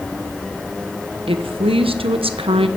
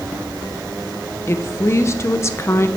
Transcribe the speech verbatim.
It flees to its kind